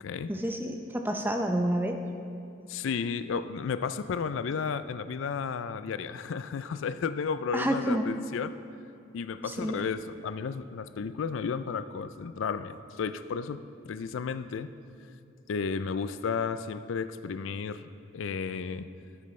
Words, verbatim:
okey. No sé si te ha pasado alguna vez. Sí, o me pasa, pero en la vida en la vida diaria. O sea, yo tengo Ah, problemas de como atención y me pasa al sí, revés. A mí las las películas me ayudan para concentrarme. De hecho, por eso precisamente, eh, me gusta siempre exprimir, eh